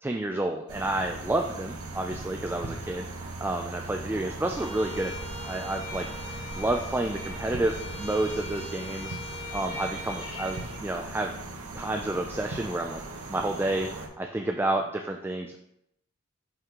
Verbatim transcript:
ten years old, and I loved them, obviously, because I was a kid, um, and I played video games, but I was also really good at them. I, I've like loved playing the competitive modes of those games. Um, I've become, I you know, have times of obsession where I'm like, my whole day, I think about different things.